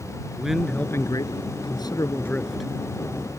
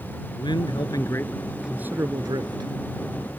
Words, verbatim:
Wind helping create considerable drift.